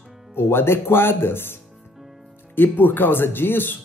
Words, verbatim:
ou adequadas. E por causa disso,